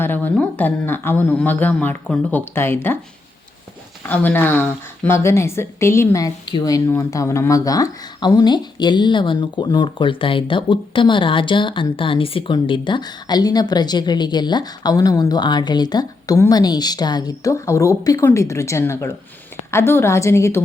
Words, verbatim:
ಅವನು ತನ್ನ ಅವನು ಮಗ ಮಾಡಿಕೊಂಡು ಹೋಗ್ತಾ ಇದ್ದ. ಅವನ ಮಗನ ಹೆಸರು ಟೆಲಿಮ್ಯಾಕ್ಯೂ ಎನ್ನುವಂಥ ಅವನ ಮಗ. ಅವನೇ ಎಲ್ಲವನ್ನು ನೋಡ್ಕೊಳ್ತಾ ಇದ್ದ, ಉತ್ತಮ ರಾಜ ಅಂತ ಅನಿಸಿಕೊಂಡಿದ್ದ. ಅಲ್ಲಿನ ಪ್ರಜೆಗಳಿಗೆಲ್ಲ ಅವನ ಒಂದು ಆಡಳಿತ ತುಂಬಾ ಇಷ್ಟ ಆಗಿತ್ತು. ಅವರು ಒಪ್ಪಿಕೊಂಡಿದ್ದರು ಜನಗಳು. ಅದು ರಾಜನಿಗೆ ತುಂಬ